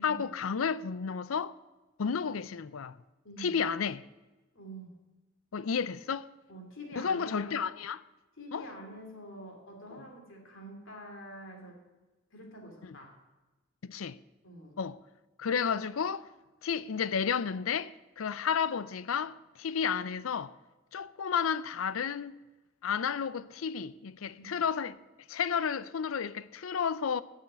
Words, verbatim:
하고 강을 건너서 건너고 계시는 거야. 음. 티비 안에. 어. 어, 이해됐어? 어, 티비 무서운 거 절대 아니야. 티비 어? 안에서 어떤 할아버지가 강가에서 배를 타고 있었다. 그치. 어. 어. 그래가지고 티 이제 내렸는데 그 할아버지가 티비 안에서 조그만한 다른 아날로그 티비 이렇게 틀어서 채널을 손으로 이렇게 틀어서